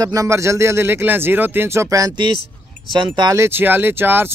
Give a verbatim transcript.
number जल्दी जल्दी लिख लें जीरो तीन सौ पैंतीस सैंतालीस छियालीस चार